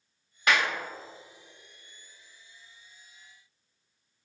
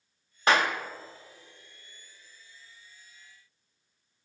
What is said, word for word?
(no speech)